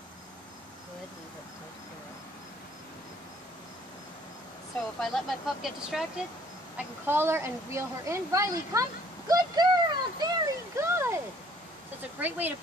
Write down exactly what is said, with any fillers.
Good, leave it. Good, good. So if I let my pup get distracted, I can call her and reel her in. Riley, come. Good girl. Very good. So it's a great way to